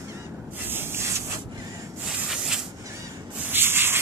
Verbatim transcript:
(no speech)